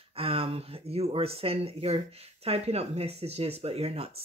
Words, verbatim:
Um, you are sending, you're typing up messages, but you're not